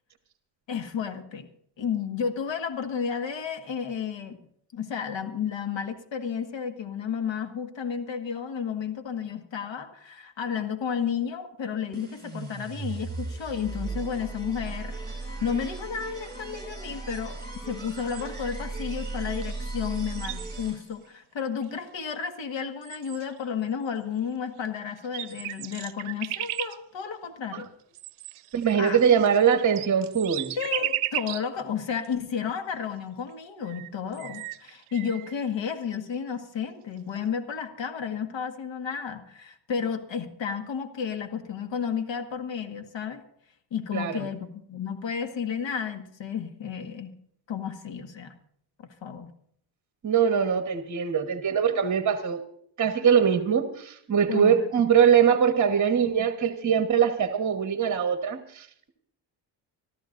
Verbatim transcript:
Es fuerte. Y yo tuve la oportunidad de, eh, eh, o sea, la, la mala experiencia de que una mamá justamente vio en el momento cuando yo estaba hablando con el niño, pero le dije que se portara bien y ella escuchó y entonces, bueno, esa mujer no me dijo nada directamente a mí, pero se puso a hablar por todo el pasillo y fue a la dirección, me malpuso. Pero ¿tú crees que yo recibí alguna ayuda, por lo menos, o algún espaldarazo de, de de la coordinación? No, todo lo contrario. Me imagino que te llamaron la atención full. Todo lo que, o sea, hicieron hasta reunión conmigo y todo. Y yo, ¿qué es eso? Yo soy inocente. Pueden ver por las cámaras, yo no estaba haciendo nada. Pero está como que la cuestión económica de por medio, ¿sabes? Y como que Claro. el papá no puede decirle nada, entonces, eh, ¿cómo así? O sea, por favor. No, no, no, te entiendo, te entiendo porque a mí me pasó casi que lo mismo, porque tuve Mm, un problema porque había una niña que siempre le hacía como bullying a la otra